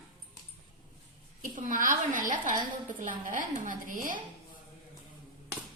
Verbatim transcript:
இப்ப மாவை நல்லா கலந்து விட்டுக்கலாங்க. இந்த மாதிரி